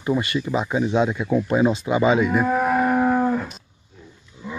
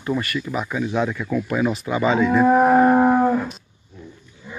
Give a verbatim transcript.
Turma chique, bacanizada que acompanha o nosso trabalho aí, né?